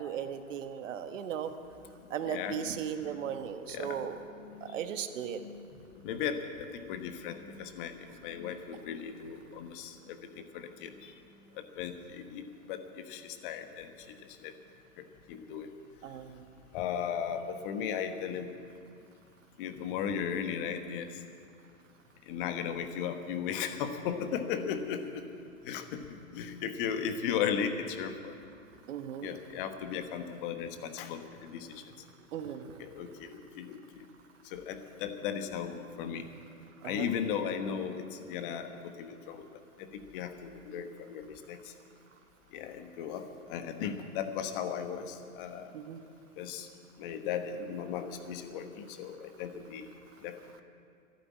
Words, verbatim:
do anything, uh, you know, I'm not Yeah, busy in the morning, yeah. so I just do it. Maybe I, I think we're different because my my wife would really do almost everything for the kid, but when if, but if she's tired, then she just let her him do it. Um, Uh, but for me, I tell him, you tomorrow you're early, right? Yes. I'm not gonna wake you up. You wake up. if you if you are late, it's your fault. mm-hmm, Yeah, you have to be accountable and responsible for your decisions. mm-hmm, Okay, okay, okay, okay. So that, that, that is how for me. I uh-huh, even though I know it's gonna put him in trouble, but I think you have to learn from your mistakes. Yeah, and grow up. I, I think that was how I was. Because my dad and my mom is busy working, so I tend to be left